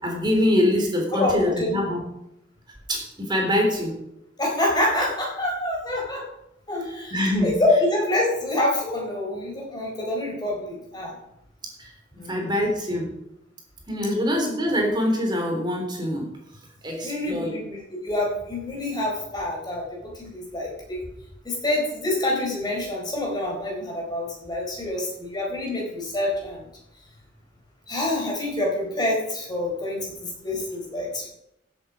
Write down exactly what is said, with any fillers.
I've given you a list of countries that I have. If I bite you, It's a, it's a place to have fun though. You don't um, because only Republic. Ah. if I bite you. Anyways, but those those are the countries I would want to Really, explore. really, really. You have you really have ah God, your bucket list like the the states, these countries you mentioned, some of them I've not even heard about. Like seriously, you have really made research and I think you are prepared for going to these places. Like